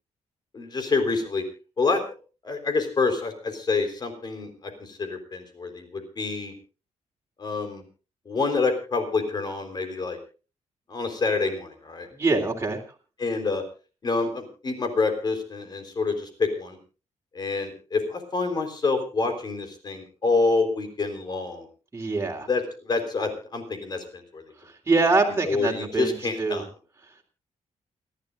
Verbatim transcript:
Just here recently. Well, I, I, I guess first I, I'd say something I consider binge worthy would be um, one that I could probably turn on maybe like on a Saturday morning, all right? Yeah, okay. And uh, you know, I'm, I'm eat my breakfast and, and sort of just pick one. And if I find myself watching this thing all weekend long, Yeah. that's that's I, I'm thinking that's binge worthy to me. Yeah, I'm You thinking know, that's a you just binge can't too. stop.